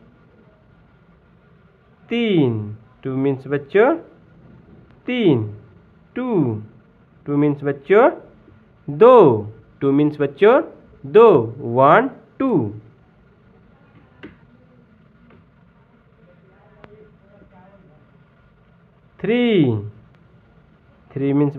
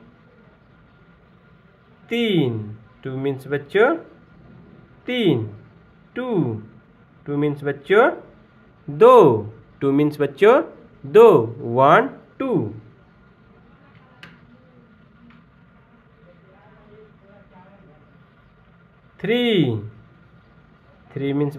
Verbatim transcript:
तीन, two means बच्चों तीन, टू, टू मीन्स बच्चों दो, टू मीन्स बच्चों दो, one two. Three, three means